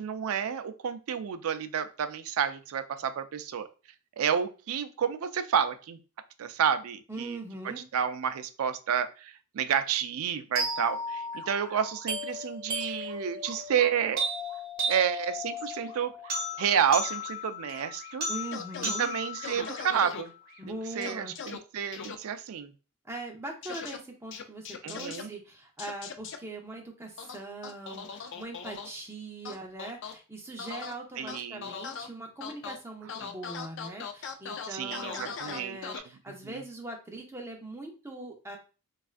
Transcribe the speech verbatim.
não é o conteúdo ali da da mensagem que você vai passar pra pessoa, é o que como você fala que impacta, sabe, que que Uhum. pode dar uma resposta negativa e tal. Então eu gosto sempre, assim, de de ser, eh, cem por cento real, cem por cento honesto e Uhum. também ser educado. Tem que ser acho Boa. que tem que ser tem que ser assim. É bacana esse ponto que você Uhum. trouxe, ah, porque uma educação, uma empatia, né, isso gera Sim. automaticamente uma comunicação muito boa, né. Sim, Então, exatamente. eh, às Uhum. vezes o atrito ele é muito, ah